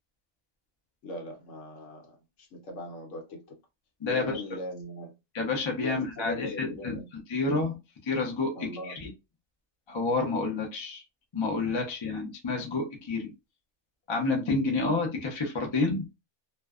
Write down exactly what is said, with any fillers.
لا لا، ما مش متابع أنا موضوع التيك توك. ده يا باشا، بيعمل يا باشا بيعمل بيعمل حاجات عليه حتة غريبة. فطيرة فطيرة سجق الله. كيري. حوار ما اقولكش ما اقولكش يعني اسمها سجق كيري. عاملة ميتين جنيه، اه تكفي فردين.